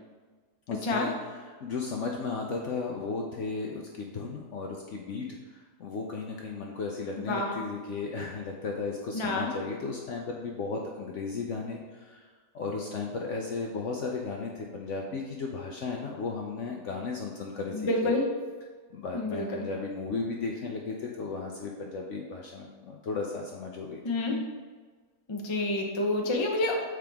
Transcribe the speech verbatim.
अच्छा। उसमें जो समझ में आता था वो थे उसकी धुन और उसकी बीट, वो कहीं न कहीं मन को ऐसी लगने वाह! लगती थी कि लगता था इसको सुनना ना चाहिए। तो उस टाइम पर भी बहुत अंग्रेज़ी गाने और उस टाइम पर ऐसे बहुत सारे गाने थे। पंजाबी की जो भाषा है ना, वो हमने गाने सुन-सुन कर ही सीखी। बिल्कुल, बाद में बिल्कुल। पंजाबी मूवी भी देखने लगे थे, तो वहाँ से भी पंजाबी भाषा में अ, थोड़ा-सा समझ हो गई थी। हुँ। जी, तो चलिए मुझे